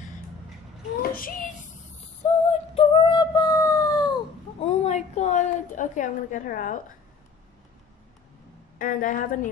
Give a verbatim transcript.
Oh, she's so adorable. Oh my god. Okay, I'm gonna get her out. And I have a new